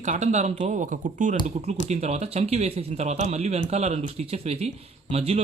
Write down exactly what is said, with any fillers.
cotton దారంతో ఒక కుట్టు రెండు కుట్లు కుట్టిన తర్వాత చమ్కి వేసేసిన తర్వాత మళ్ళీ వెనకాల రెండు స్టిచెస్ వేసి మధ్యలో